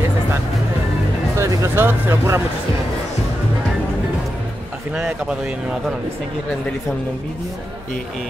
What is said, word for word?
Están. Esto de Microsoft se le ocurra muchísimo. Al final he acabado bien en una zona, estoy aquí renderizando un vídeo y, y